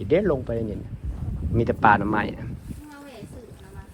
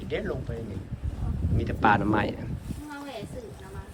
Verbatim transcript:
เด็ดลงไปนี่มีแต่ป่าหน่อไม้